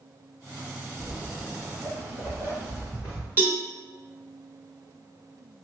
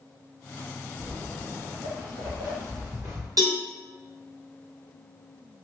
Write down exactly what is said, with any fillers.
(no speech)